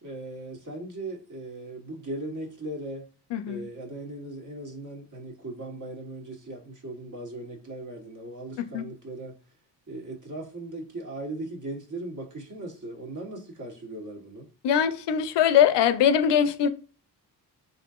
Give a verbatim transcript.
Eee, sence, eee, bu geleneklere, Hı eee, hı. ya da en en az en azından, hani, Kurban Bayramı öncesi yapmış olduğun bazı örnekler verdin. O Hı hı. alışkanlıklara, eee, etrafındaki, ailedeki gençlerin bakışı nasıl? Onlar nasıl karşılıyorlar bunu? Yani, şimdi şöyle, eee, benim gençliğim